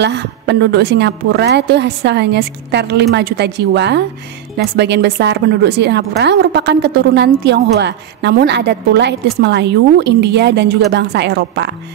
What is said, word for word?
Penduduk Singapura itu hanya sekitar lima juta jiwa. Nah, sebagian besar penduduk Singapura merupakan keturunan Tionghoa. Namun ada pula etnis Melayu, India, dan juga bangsa Eropa.